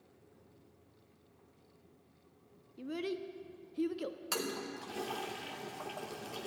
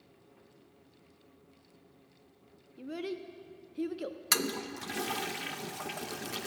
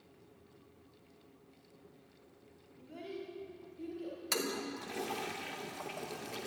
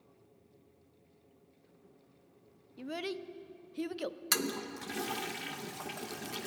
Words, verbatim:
You ready? Here we go.